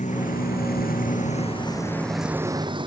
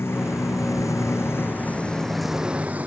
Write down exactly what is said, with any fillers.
(no speech)